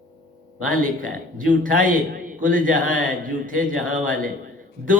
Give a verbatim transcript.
वहां लिखा है, झूठा ये कुल जहां है, झूठे जहां वाले, दो